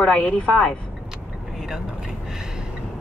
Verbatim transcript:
I eighty-five. eighty done? Okay.